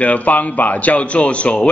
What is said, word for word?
的方法叫做所谓